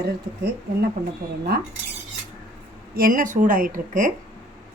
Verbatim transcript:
வர்றதுக்கு என்ன பண்ண போகிறோம்னா எண்ணெய் சூடாகிட்டுருக்கு.